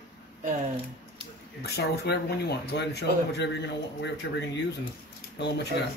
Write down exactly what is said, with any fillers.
Uh, you can start with whatever one you want. Go ahead and show okay. them whichever you're gonna whichever you're gonna use, and tell them what you got.